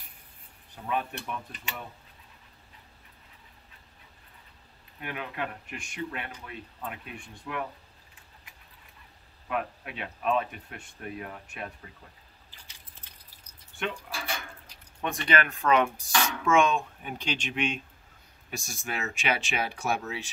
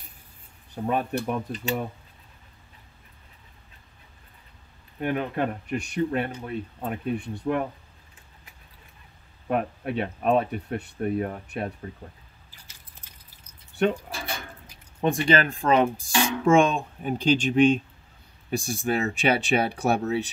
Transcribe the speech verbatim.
some rot tip bumps as well. And it'll kind of just shoot randomly on occasion as well. But again, I like to fish the uh, chads pretty quick. So, once again from Spro and K G B, this is their Chad Chad collaboration.